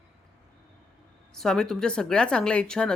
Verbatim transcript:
स्वामी तुमच्या सगळ्या चांगल्या इच्छा